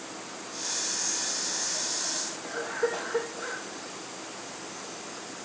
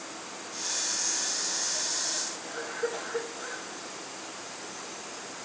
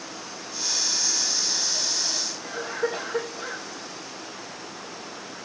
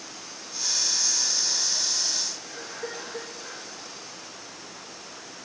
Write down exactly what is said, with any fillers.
(no speech)